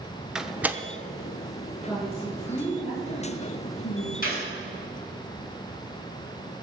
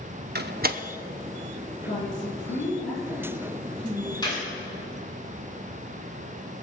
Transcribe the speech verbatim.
Dans le Siegfried F M.